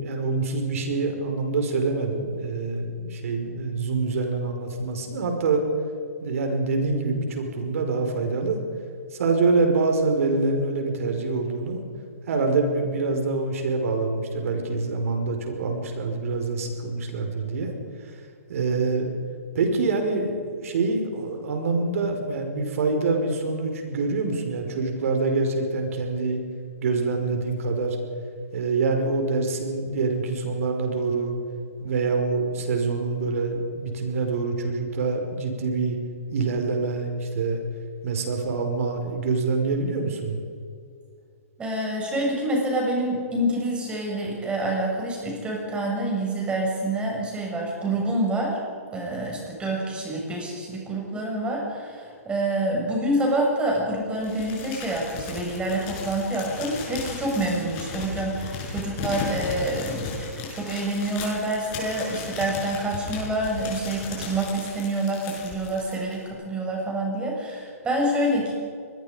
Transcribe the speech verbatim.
Yani olumsuz bir şey anlamda söylemedim. Ee, şey Zoom üzerinden anlatılmasını. Hatta yani dediğin gibi birçok durumda daha faydalı. Sadece öyle bazı velilerin öyle bir tercih olduğunu herhalde bir- biraz da o şeye bağladım. İşte belki zamanında çok almışlardır, biraz da sıkılmışlardır diye. Ee, peki yani şeyi anlamında yani bir fayda, bir sonuç görüyor musun? Yani çocuklarda gerçekten kendi gözlemlediğin kadar e, yani o dersin diyelim ki sonlarına doğru veya o sezonun böyle bitimine doğru çocukta ciddi bir ilerleme, işte mesafe alma gözlemleyebiliyor musun? Ee, şöyle ki mesela benim İngilizce ile e, alakalı işte üç dört tane İngilizce dersine şey var, grubum var. Ee, işte dört kişilik, beş kişilik gruplarım var. Ee, bugün sabah da grupların birlikte şey yaptım, işte velilerle toplantı yaptım. Hepsi çok memnun işte hocam. Çocuklar e, çok eğleniyorlar derste, işte dersten kaçmıyorlar, bir şey kaçırmak istemiyorlar, katılıyorlar, severek katılıyorlar falan diye. Ben şöyle ki